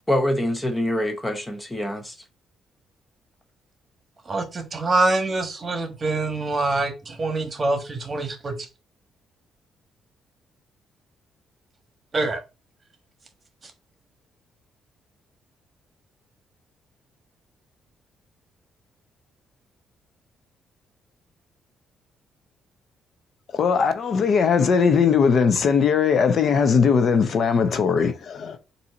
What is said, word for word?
What were the incendiary questions he asked? At the time, this would have been like twenty twelve through twenty fourteen. Okay. Well, I don't think it has anything to do with incendiary. I think it has to do with inflammatory.